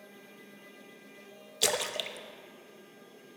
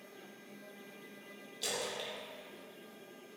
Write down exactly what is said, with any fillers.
(no speech)